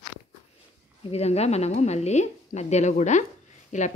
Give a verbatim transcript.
ఈ విధంగా మనము మళ్ళీ మధ్యలో కూడా ఇలా